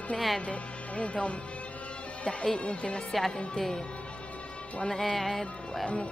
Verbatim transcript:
قاعدة عندهم تحقيق انت من الساعة اثنتين وانا قاعد